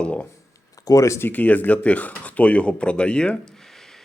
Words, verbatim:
Користь тільки є для тих, хто його продає.